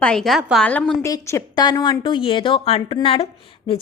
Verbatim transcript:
పైగా వాళ్ళ ముందే చెప్తాను అంటూ ఏదో అంటున్నాడు. నిజ